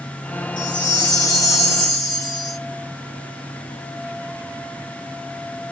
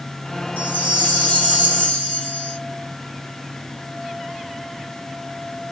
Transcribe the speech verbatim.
(no speech)